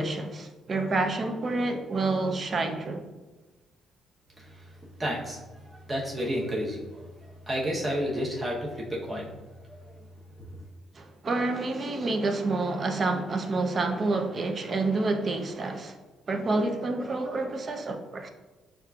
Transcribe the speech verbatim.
Delicious. Your passion for it will shine through. Thanks. That's very encouraging. I guess I will just have to flip a coin. Or maybe make a small a, sam- a small sample of each and do a taste test for quality control purposes, of course.